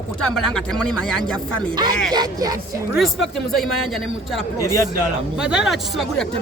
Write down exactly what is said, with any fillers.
Kutambulanga temoni mayanja family. Respect muzayi mayanja ne muchala plus. Bazala kisibagulira